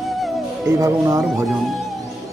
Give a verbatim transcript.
এইভাবে ওনার ভজন